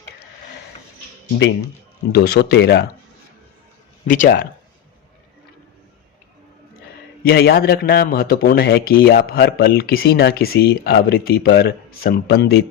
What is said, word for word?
दिन दो सौ तेरह। विचार। यह याद रखना महत्वपूर्ण है कि आप हर पल किसी न किसी आवृत्ति पर संबंधित